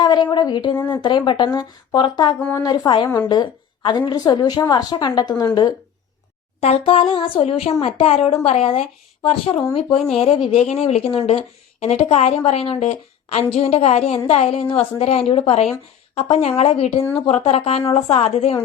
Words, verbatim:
അവരെയും കൂടെ വീട്ടിൽ നിന്ന് ഇത്രയും പെട്ടെന്ന് പുറത്താക്കുമോ എന്നൊരു ഭയമുണ്ട്. അതിനൊരു സൊല്യൂഷൻ വർഷ കണ്ടെത്തുന്നുണ്ട്. തൽക്കാലം ആ സൊല്യൂഷൻ മറ്റാരോടും പറയാതെ വർഷ റൂമിൽ പോയി നേരെ വിവേകിനെ വിളിക്കുന്നുണ്ട്. എന്നിട്ട് കാര്യം പറയുന്നുണ്ട്. അഞ്ജുവിൻ്റെ കാര്യം എന്തായാലും ഇന്ന് വസുന്ധര ആൻറ്റിയോട് പറയും. അപ്പം ഞങ്ങളെ വീട്ടിൽ നിന്ന് പുറത്തിറക്കാനുള്ള സാധ്യതയുണ്ട്.